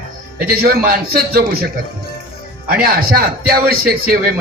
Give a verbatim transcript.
याच्याशिवाय माणसंच जगू शकत नाही. आणि अशा अत्यावश्यक सेवेमध्ये